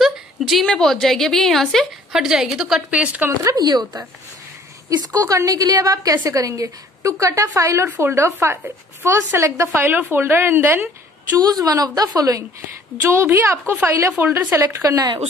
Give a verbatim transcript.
जी में पहुंच जाएगी, अब ये यहाँ से हट जाएगी। तो कट पेस्ट का मतलब ये होता है। इसको करने के लिए अब आप कैसे करेंगे, टू कट अ फाइल और folder, first select the file और folder and then choose one of the following. जो भी आपको फाइल या फोल्डर सेलेक्ट करना है